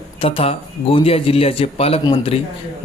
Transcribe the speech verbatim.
तथा गोंदिया जिल्ह्याचे पालकमंत्री